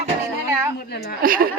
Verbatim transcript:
ได้แล้วหมดแล้ว